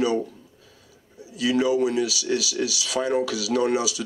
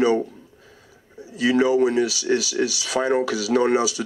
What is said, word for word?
know, you know when it's, it's, it's final because there's no one else to